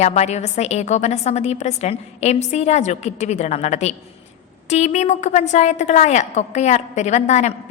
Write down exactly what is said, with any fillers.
വ്യാപാരി വ്യവസായ ഏകോപന സമിതി president M C Raju kit വിതരണം നടത്തി. ടി ബി മുക്ക് പഞ്ചായത്തുകളായ കൊക്കയാർ, പെരുവന്താനം,